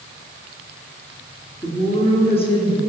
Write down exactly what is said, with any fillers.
The border was hidden.